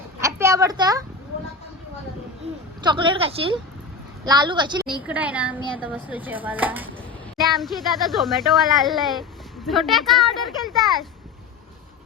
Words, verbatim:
Happy आवडतं? Chocolate खाशील? लालू खाशील? इकडे आहे ना मी आता बसलो जेवायला. आमची इथं आता झोमॅटो वाला आलेला आहे. छोट्या का ऑर्डर केलतास?